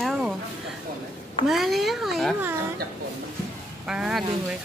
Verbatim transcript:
แล้วมาแล้วหอยหวานป้าดึงเลย